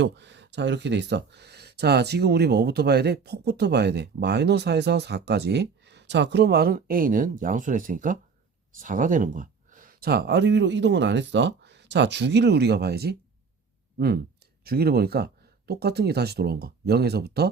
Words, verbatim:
자, 이렇게 돼 있어. 자, 지금 우리 뭐부터 봐야 돼? 폭부터 봐야 돼. 마이너스 사에서 사까지. 자, 그럼 말은 A는 양수를 했으니까 사가 되는 거야. 자, 아래 위로 이동은 안 했어. 자, 주기를 우리가 봐야지. 음, 주기를 보니까 똑같은 게 다시 돌아온 거. 영에서부터